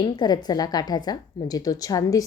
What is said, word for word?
करत चला काठाचा, म्हणजे तो छान दिसतो.